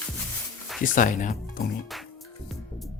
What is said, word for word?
ที่ใส่นะครับตรงนี้